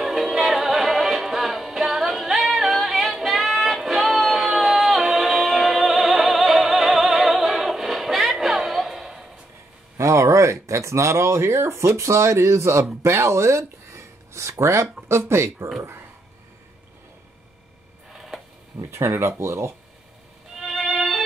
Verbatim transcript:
All right, that's not all here. Flip side is a ballad, Scrap of Paper. Let me turn it up a little.